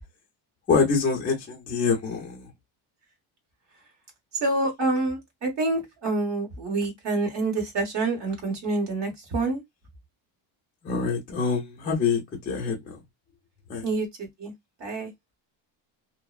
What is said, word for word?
Who are these ones entering D M? Oh? So um I think um we can end this session and continue in the next one. All right. Um. Have a good day ahead now. Bye. You too, dear. Bye.